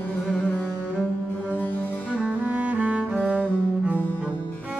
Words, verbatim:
(no speech)